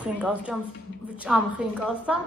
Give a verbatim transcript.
Խինկալս, ճամ խինկալս,